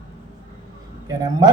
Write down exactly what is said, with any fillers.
Okay, number